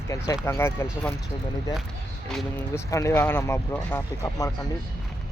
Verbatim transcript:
ಕೆಲಸ ಐತೆ, ಹಂಗಾಗಿ ಕೆಲಸ ಬಂದು ಬಂದಿದ್ದೆ. ಇದು ಮುಗಿಸ್ಕೊಂಡು ಇವಾಗ ನಮ್ಮ ಒಬ್ಬರು ನಾ ಪಿಕಪ್ ಮಾಡ್ಕೊಂಡು